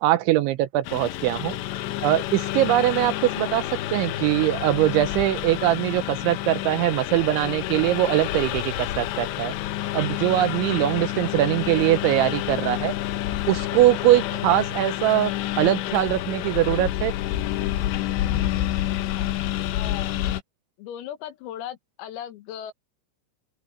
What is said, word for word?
आठ किलोमीटर पर पहुँच गया हूँ। अ, इसके बारे में आप कुछ बता सकते हैं कि अब जैसे एक आदमी जो कसरत करता है मसल बनाने के लिए वो अलग तरीके की कसरत करता है। अब जो आदमी लॉन्ग डिस्टेंस रनिंग के लिए तैयारी कर रहा है, उसको कोई ख़ास ऐसा अलग ख़्याल रखने की ज़रूरत है? अ, दोनों का थोड़ा अलग